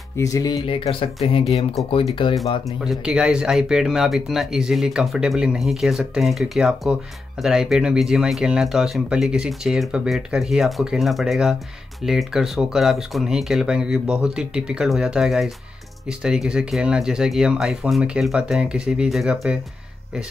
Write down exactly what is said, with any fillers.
Easily play कर सकते हैं गेम को, कोई दिक्कत वाली बात नहीं। और जबकि गाइस आईपैड में आप इतना इजीली कंफर्टेबली नहीं खेल सकते हैं, क्योंकि आपको अगर आईपैड में बीजीएमआई खेलना है तो आप सिंपली किसी चेयर पर बैठकर ही आपको खेलना पड़ेगा। लेटकर सोकर आप इसको नहीं खेल पाएंगे, क्योंकि बहुत ही टिपिकल हो जाता है गाइस इस तरीके से खेलना। जैसा कि हम आईफोन में खेल पाते हैं किसी भी जगह पे, ऐसा